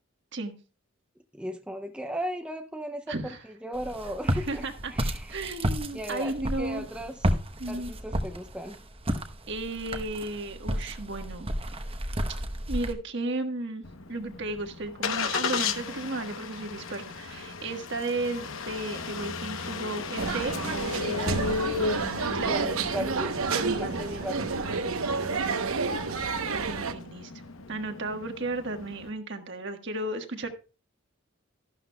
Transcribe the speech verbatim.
Sí. Y es como de que, ay, no me pongan eso porque lloro. Y a, Ay, a ti que no. otros artistas te gustan. Eh, ush, bueno. Mira que mm, lo que te digo, estoy como. Ah, bueno, antes de que se me vaya porque soy disparo. Esta de, de, de Waiting to Go N T, la de listo. Anotado porque de verdad me, me encanta, de verdad quiero escuchar